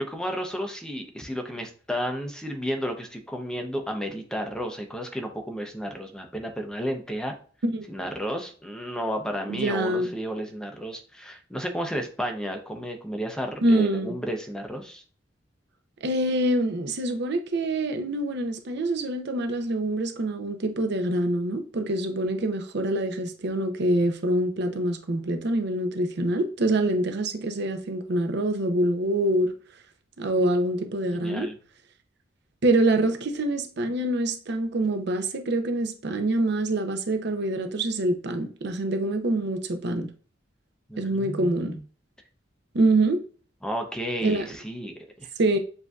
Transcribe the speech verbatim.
Yo como arroz solo si, si lo que me están sirviendo, lo que estoy comiendo, amerita arroz. Hay cosas que no puedo comer sin arroz, me da pena, pero una lenteja sin arroz no va para mí, o Ya. unos frijoles sin arroz. No sé cómo es en España, ¿come, comerías ar- eh, Mm. legumbres sin arroz? Eh, se supone que, no, bueno, en España se suelen tomar las legumbres con algún tipo de grano, ¿no? Porque se supone que mejora la digestión o que forma un plato más completo a nivel nutricional. Entonces las lentejas sí que se hacen con arroz o bulgur o algún tipo de grano. Genial. Pero el arroz quizá en España no es tan como base, creo que en España más la base de carbohidratos es el pan. La gente come con mucho pan, es muy Mm. común. Ujú. Ok, El a- sí. sí.